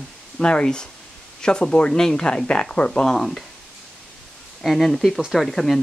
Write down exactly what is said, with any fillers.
Larry's shuffleboard name tag back where it belonged. And then the people started to come in.